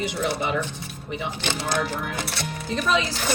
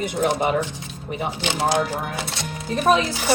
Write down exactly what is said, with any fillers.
Use real butter. We don't do margarine. You could probably use